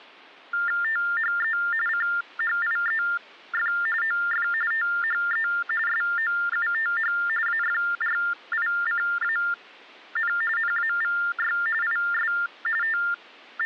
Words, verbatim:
(no speech)